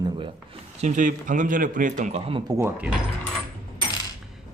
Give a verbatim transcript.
있는 거야. 지금 저희 방금 전에 분해했던 거 한번 보고 갈게요.